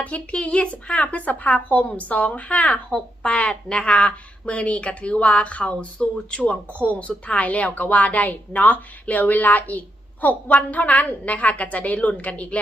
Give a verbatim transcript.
อาทิตย์ที่ยี่สิบห้าพฤษภาคมสองพันห้าร้อยหกสิบแปดนะคะมื้อนี้ก็ถือว่าเข้าสู่ช่วงโค้งสุดท้ายแล้วก็ว่าได้เนาะเหลือเวลาอีกหกวันเท่านั้นนะคะก็จะได้ลุ้นกันอีกแล้ว